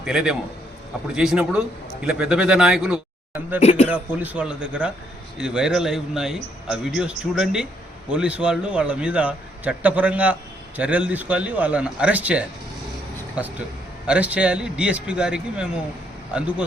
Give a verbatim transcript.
తెలియదేమో. అప్పుడు చేసినప్పుడు ఇలా పెద్ద పెద్ద నాయకులు అందరి దగ్గర పోలీసు వాళ్ళ దగ్గర ఇది వైరల్ అయి ఉన్నాయి. ఆ వీడియోస్ చూడండి. పోలీసు వాళ్ళు వాళ్ళ మీద చట్టపరంగా చర్యలు తీసుకోవాలి, వాళ్ళని అరెస్ట్ చేయాలి. ఫస్ట్ అరెస్ట్ చేయాలి. డిఎస్పీ గారికి మేము అందుకోసం